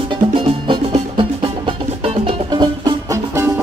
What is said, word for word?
(no speech)